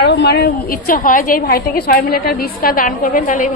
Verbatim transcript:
আরও মানে ইচ্ছা হয় যে এই ভাইটাকে সবাই মিলে একটা রিক্সা দান করবেন, তাহলে